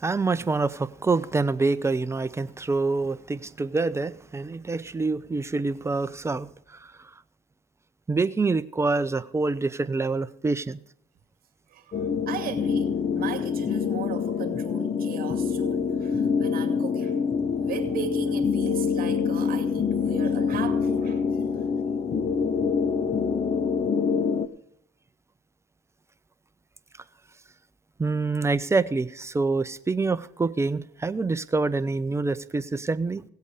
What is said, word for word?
I'm much more of a cook than a baker. You know, I can throw things together and it actually usually works out. Baking requires a whole different level of patience. I agree. My kitchen is more of a controlled chaos zone when I'm cooking. With baking, it feels like uh, I need to wear a lab coat. Hmm, exactly. So, speaking of cooking, have you discovered any new recipes recently?